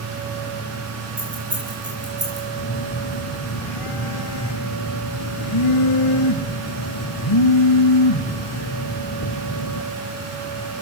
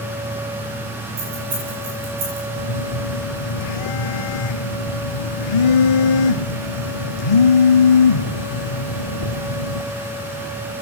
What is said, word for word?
(no speech)